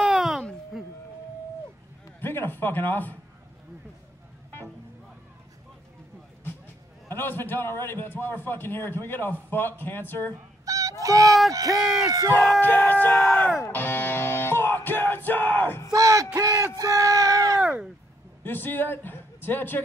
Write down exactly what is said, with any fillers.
Speaking of fucking off, I know it's been done already, but that's why we're fucking here. Can we get a fuck cancer? Fuck cancer! Fuck cancer! Fuck cancer! Fuck cancer! You see that? See that chick?